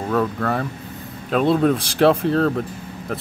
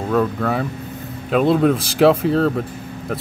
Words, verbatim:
Road grime. Got a little bit of scuff here, but